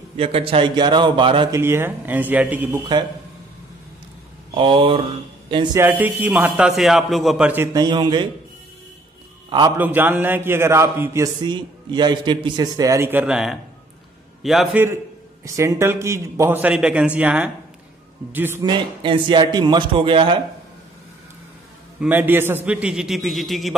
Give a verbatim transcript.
यह कक्षा ग्यारह और बारह के लिए है, एनसीईआरटी की बुक है। और एनसीईआरटी की महत्ता से आप लोग अपरिचित नहीं होंगे। आप लोग जान लें कि अगर आप यूपीएससी या स्टेट पीसीएस से तैयारी कर रहे हैं या फिर सेंट्रल की बहुत सारी वैकेंसियां हैं जिसमें एनसीईआरटी मस्ट हो गया है। मैं डीएसएसबी, टीजीटी, पीजीटी की